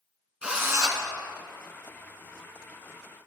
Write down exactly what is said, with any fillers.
(no speech)